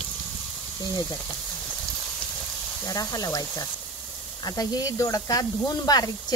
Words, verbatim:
हे जरा हलवायचं. आता हे दोडका धुवून बारीक